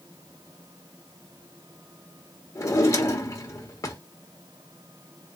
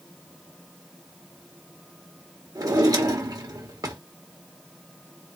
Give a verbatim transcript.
(no speech)